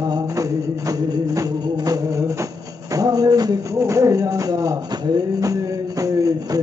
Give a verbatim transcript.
Hallelujah.